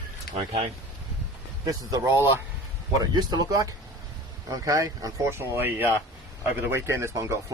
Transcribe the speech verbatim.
Okay, this is the roller, what it used to look like. Okay, unfortunately uh, over the weekend this one got